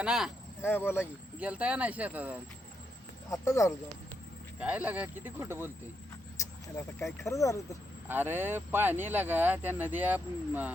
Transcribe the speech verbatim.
ना हा बोला की गेलता का नाही शेतात आता झालं जाऊ काय लागा किती खोटं बोलतोय आता काय खरं झालं तर अरे पाणी लागा त्या नद्या